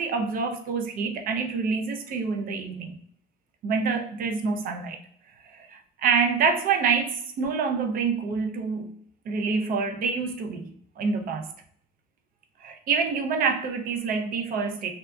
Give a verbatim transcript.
absorbs those heat and it releases to you in the evening when the, there is no sunlight. And that's why nights no longer bring cool to relief, or they used to be in the past. Even human activities like deforestation